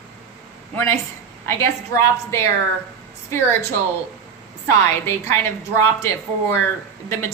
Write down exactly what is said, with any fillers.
when I, I guess, dropped their spiritual side. They kind of dropped it for the